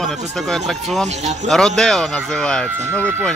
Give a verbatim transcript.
Тут такой аттракцион Родео называется. Ну вы поняли.